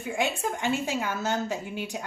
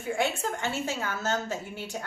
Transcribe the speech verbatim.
If your eggs have anything on them that you need to